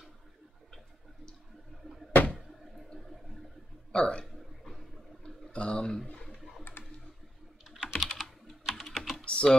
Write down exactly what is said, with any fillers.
All right. Um, so